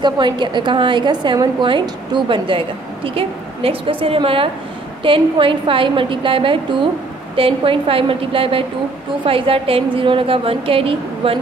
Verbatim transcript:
का पॉइंट कहाँ आएगा, सेवन पॉइंट टू बन जाएगा। ठीक है, नेक्स्ट क्वेश्चन है हमारा ten point five multiply by two, ten point five multiply by two, to five tsar ten, zero लगा वन कैरी, वन